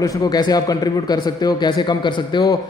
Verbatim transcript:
को कैसे आप कंट्रीब्यूट कर सकते हो, कैसे कम कर सकते हो।